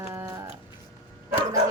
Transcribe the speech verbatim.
Uh,